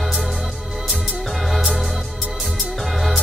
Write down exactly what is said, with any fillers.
(no speech)